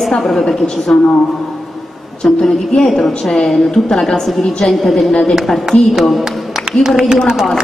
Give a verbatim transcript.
proprio perché ci sono, c'è Antonio Di Pietro, c'è tutta la classe dirigente del, del partito. Io vorrei dire una cosa.